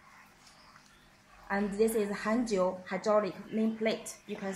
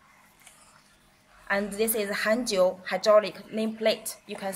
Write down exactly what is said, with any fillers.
And this is Hangzhou hydraulic nameplate. You can